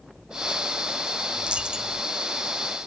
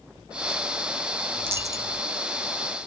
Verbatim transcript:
(no speech)